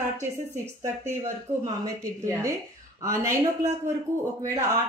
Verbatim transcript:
Start చేసి six thirty వరకు మా అమ్మాయి తింటుంది. నైన్ ఓ క్లాక్ వరకు ఒకవేళ ఆ